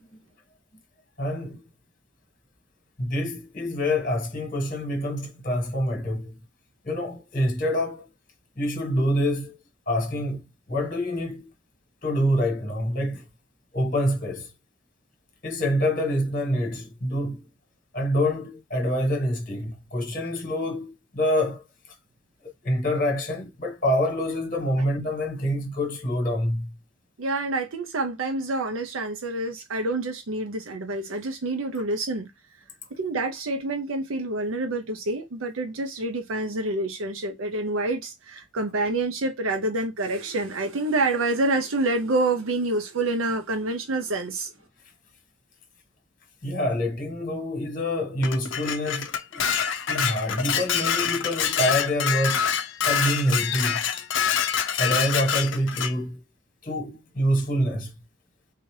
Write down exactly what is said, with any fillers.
And this is where asking question becomes transformative. You know, instead of you should do this, asking what do you need to do right now? Like open space. Is center the listener needs. Do and don't advise an instinct. Questions slow the interaction, but power loses the momentum when things go slow down. Yeah, and I think sometimes the honest answer is I don't just need this advice, I just need you to listen. I think that statement can feel vulnerable to say, but it just redefines the relationship. It invites companionship rather than correction. I think the advisor has to let go of being useful in a conventional sense. Yeah, letting go is a usefulness is hard because many people tie their worth of being healthy, advice offer quick route to usefulness.